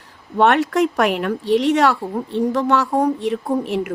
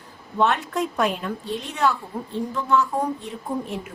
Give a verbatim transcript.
வாழ்க்கை பயணம் எளிதாகவும் இன்பமாகவும் இருக்கும் என்று